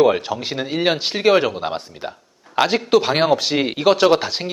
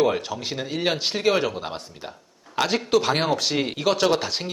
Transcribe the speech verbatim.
개월, 정시는 일 년 칠 개월 정도 남았습니다. 아직도 방향 없이 이것저것 다 챙기고